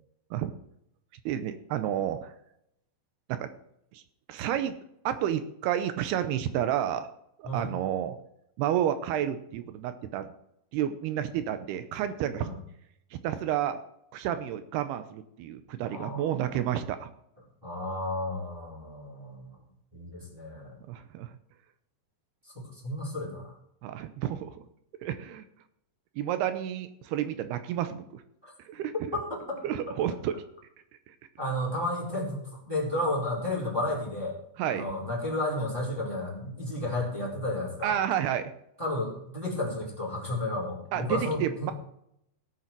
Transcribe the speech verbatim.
あ、そしてね、あの、なんか、最、あと一回くしゃみしたら、ああの、孫は帰るっていうことになってたっていう、みんなしてたんで、カンちゃんがひ、ひたすらくしゃみを我慢するっていうくだりがもう泣けました。あ、ああ、いいですね。そうか、そんなストレートな。あ、もう、いまだにそれ見たら泣きます、僕。本当に。あの、たまにテレ、ね、ドラマのテレビのバラエティで、はい。あの、泣けるアニメの最終回みたいな、一時期流行ってやってたじゃないですか。ああ、はいはい。多分、出てきたんですよね、きっと、ハクション大魔王も。あ、僕はその、出てきて、ま、